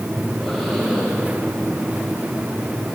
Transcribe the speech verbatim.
(no speech)